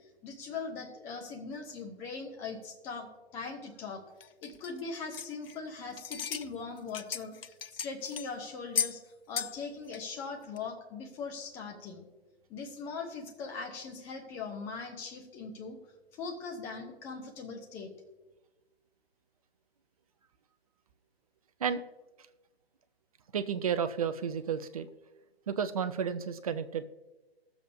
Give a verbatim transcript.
ritual that uh, signals your brain uh, it's talk, time to talk. It could be as simple as sipping warm water, stretching your shoulders, or taking a short walk before starting. These small physical actions help your mind shift into focused and comfortable state. And taking care of your physical state, because confidence is connected